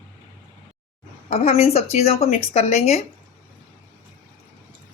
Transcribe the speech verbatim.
अब हम इन सब चीज़ों को मिक्स कर लेंगे।